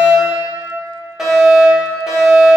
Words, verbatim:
(no speech)